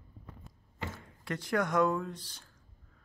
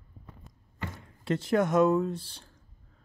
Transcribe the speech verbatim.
Get your hose.